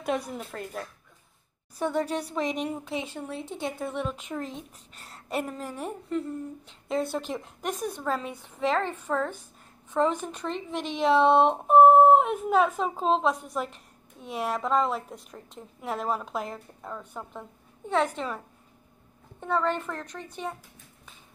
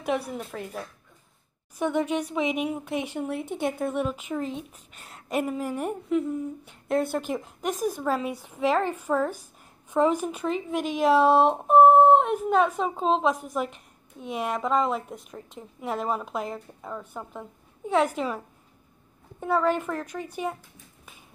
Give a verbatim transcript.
those in the freezer. So they're just waiting patiently to get their little treats in a minute. They're so cute. This is Remy's very first frozen treat video. Oh, isn't that so cool? Buster's like, yeah, but I like this treat too. Now they want to play or, or something. You guys doing? You're not ready for your treats yet?